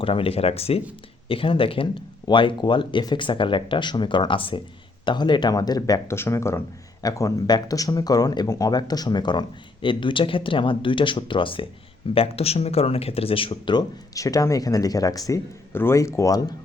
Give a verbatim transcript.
ওটা আমি লিখে রাখছি। এখানে দেখেন ওয়াই ইকুয়াল এফ এক্স আকারের একটা সমীকরণ আছে, তাহলে এটা আমাদের ব্যক্ত সমীকরণ। এখন ব্যক্ত সমীকরণ এবং অব্যক্ত সমীকরণ এই দুইটা ক্ষেত্রে আমার দুইটা সূত্র আছে। ব্যক্ত সমীকরণের ক্ষেত্রে যে সূত্র সেটা আমি এখানে লিখে রাখছি, রো ইকুয়াল